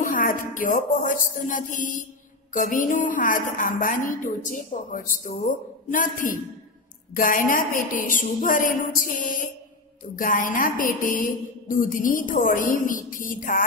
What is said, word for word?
હાથ ક્યો પહોંચતો નથી? કવિનો હાથ આંબાની ટોચે પહોંચતો નથી. ગાયના પેટે શું ભરેલું છે? તો ગાયના પેટે દૂધની થોડી મીઠી ધાર